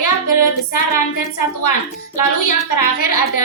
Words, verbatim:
besaran dan satuan. Lalu yang terakhir ada